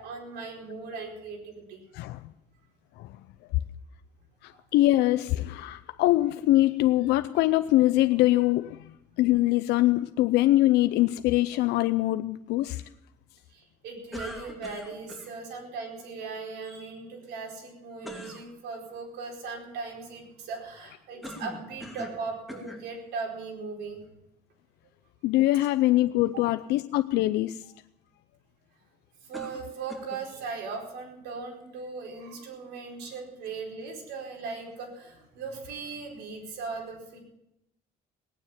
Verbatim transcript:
on my mood and creativity. Yes. Oh, me too. What kind of music do you listen to when you need inspiration or a mood boost? It really varies. So sometimes I am into classic music for focus. Sometimes it's uh, it's upbeat uh, pop to get uh, me moving. Do you have any go-to artist or playlist? For focus, I often turn to instrumental playlist uh, like uh, Lofi beats or Lofi